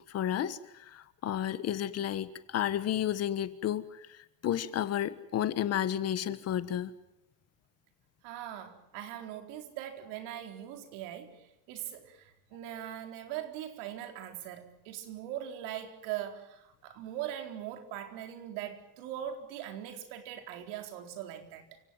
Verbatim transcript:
for us? Or is it like, are we using it to push our own imagination further? Ah, I have noticed that when I use A I, it's n- never the final answer. It's more like uh, more and more partnering that throughout the unexpected ideas also like that.